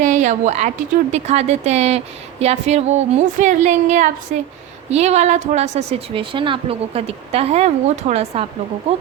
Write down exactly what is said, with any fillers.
हैं या वो एटीट्यूड दिखा देते हैं या फिर वो मुंह फेर लेंगे आपसे। ये वाला थोड़ा सा सिचुएशन आप लोगों का दिखता है, वो थोड़ा सा आप लोगों को